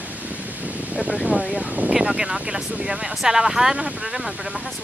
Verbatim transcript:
el próximo día. Que no, que no, que la subida, me... o sea, la bajada no es el problema, el problema es la subida.